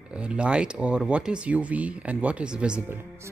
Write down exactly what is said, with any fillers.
uh, light, or what is U V and what is visible?